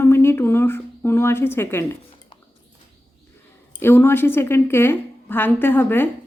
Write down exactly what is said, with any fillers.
Minute উনআশি second. এই উনআশি সেকেন্ডকে ভাঙতে হবে